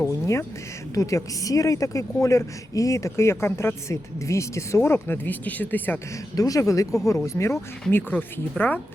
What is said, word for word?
Тут як сірий такий колір і такий як антрацит. двісті сорок на двісті шістдесят. Дуже великого розміру. Мікрофібра.